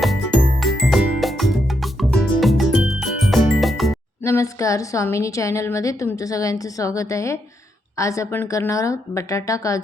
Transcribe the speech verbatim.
नमस्कार, स्वामिनी चॅनलमध्ये तुमचं सगळ्यांचं स्वागत आहे। आज आपण करणार आहोत बटाटा काजू